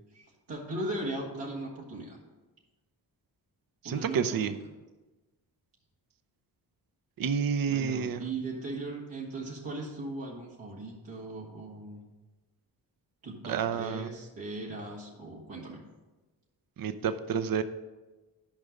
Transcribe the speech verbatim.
Tal vez debería darle una oportunidad. Una Siento que segunda sí. oportunidad. Bueno, Y y de Taylor, entonces, ¿cuál es tu álbum favorito o tu top ah, tres de Eras? O cuéntame. mi top tres de